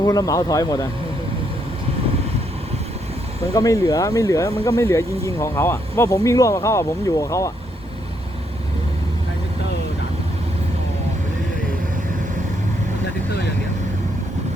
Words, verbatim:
ผู้รับเหมาถอยหมดอ่ะมันก็ไม่เหลือไม่เหลือมันก็ไม่เหลือจริงๆของเขาอ่ะว่าผมวิ่งร่วมกับเขาอ่ะผมอยู่กับเขาอ่ะใช้ทิกเตอร์ดักอ๋อไม่ได้ใช้ทิกเตอร์อย่างเดียว